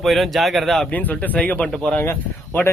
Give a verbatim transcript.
போயிடும் ஜாக்கிரதா அப்படின்னு சொல்லிட்டு சைகை பண்ணிட்டு போறாங்க.